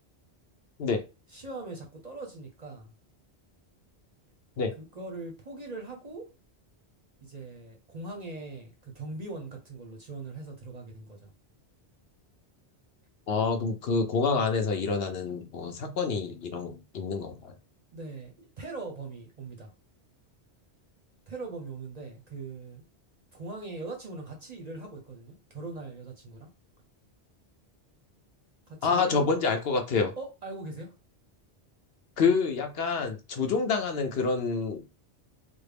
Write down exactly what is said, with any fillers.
네. 시험에 자꾸 떨어지니까 네. 그거를 포기를 하고 이제 공항에 그 경비원 같은 걸로 지원을 해서 들어가게 된 거죠. 아, 그럼 그 공항 안에서 일어나는 뭐 사건이 이런 있는 건가요? 네, 테러범이 옵니다. 테러범이 오는데 그 공항에 여자친구랑 같이 일을 하고 있거든요. 결혼할 여자친구랑 같이 아, 저 일을 뭔지 알 것 같아요. 어? 알고 계세요? 그 약간 조종당하는 그런